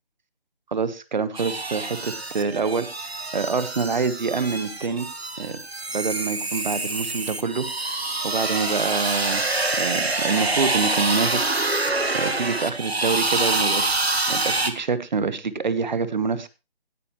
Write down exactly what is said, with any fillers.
خلاص الكلام خلص في حتّة الأول، آآ أرسنال عايز يأمِّن التاني آآ بدل ما يكون بعد الموسم ده كُلّه وبعد ما بقى آآ المفروض إنه كان منافس، آآ تيجي في آخر الدوري كده وما يبقاش ما يبقاش ليك شكل، ما يبقاش ليك أي حاجة في المنافسة.